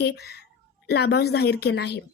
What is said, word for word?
टक्के लाभांश जाहीर केला आहे.